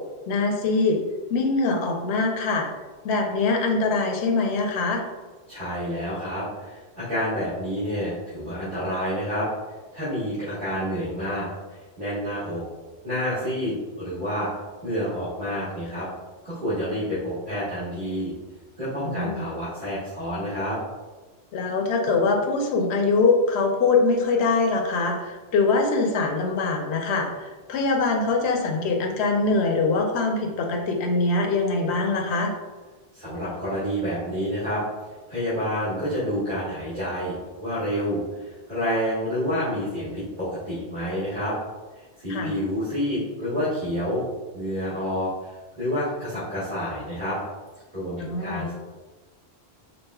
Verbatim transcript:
หน้าซีดมีเหงื่อออกมากค่ะแบบเนี้ยอันตรายใช่ไหมอะคะใช่แล้วครับอาการแบบนี้เนี่ยถือว่าอันตรายนะครับถ้ามีอาการเหนื่อยมากแน่นหน้าอกหน้าซีดหรือว่าเหงื่อออกมากเนี่ยครับก็ควรจะรีบไปพบแพทย์ทันทีเพื่อป้องกันภาวะแทรกซ้อนนะครับ แล้วถ้าเกิดว่าผู้สูงอายุเขาพูดไม่ค่อยได้ล่ะคะหรือว่าสื่อสารลำบากนะคะพยาบาลเขาจะสังเกตอาการเหนื่อยหรือว่าความผิดปกติอันเนี้ยยังไงบ้างล่ะคะสำหรับกรณีแบบนี้นะครับพยาบาลก็จะดูการหายใจว่าเร็วแรงหรือว่ามีเสียงผิดปกติไหมนะครับสีค่ะผิวซีดหรือว่าเขียวเหงื่อออกหรือว่ากระสับกระส่ายนะครับรวมถึงการ